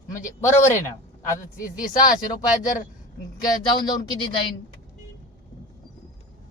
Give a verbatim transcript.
म्हणजे बरोबर आहे ना. आता ती सहाशे रुपयात जर जाऊन जाऊन किती जाईन.